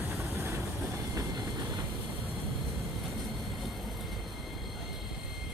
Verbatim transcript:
(no speech)